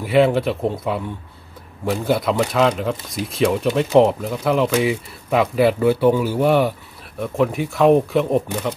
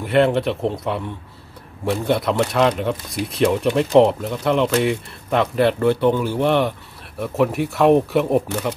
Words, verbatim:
แห้งก็จะคงความเหมือนกับธรรมชาตินะครับสีเขียวจะไม่กรอบนะครับถ้าเราไปตากแดดโดยตรงหรือว่าคนที่เข้าเครื่องอบนะครับ